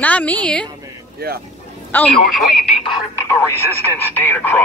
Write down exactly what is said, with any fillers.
Not me. Yeah. Oh. So if we decrypt a resistance data cross